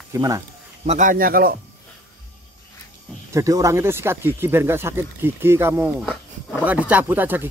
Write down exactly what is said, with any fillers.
Gimana? Makanya kalau jadi orang itu sikat gigi biar nggak sakit gigi kamu, apakah dicabut aja gigi